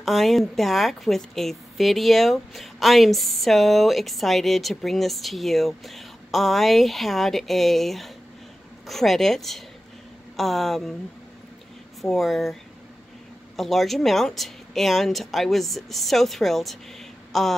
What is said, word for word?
I am back with a video. I am so excited to bring this to you. I had a credit um, for a large amount, and I was so thrilled. Uh,